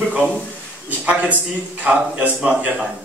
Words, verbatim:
bekommen. Ich packe jetzt die Karten erstmal hier rein.